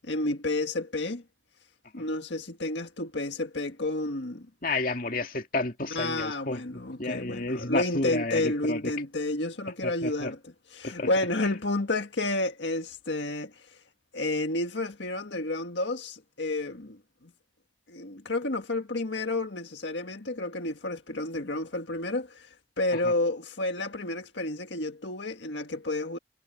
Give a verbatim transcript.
en mi P S P. Ujú. No sé si tengas tu P S P con... Ah, ya murió hace tantos años, Ah, jo, bueno, ok, ya bueno, es lo basura intenté, lo electrónica. intenté, yo solo quiero ayudarte. Bueno, el punto es que este eh, Need for Speed Underground dos, eh, creo que no fue el primero necesariamente, creo que Need for Speed Underground fue el primero, Ajá. pero fue la primera experiencia que yo tuve en la que podía jugar